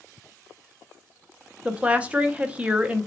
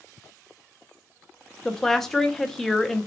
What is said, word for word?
The plastering had here and